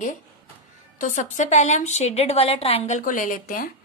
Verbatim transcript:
तो सबसे पहले हम शेडेड वाला ट्रायंगल को ले लेते हैं।